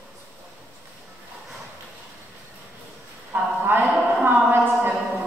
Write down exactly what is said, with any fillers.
Abteilung Arbeitshilfe.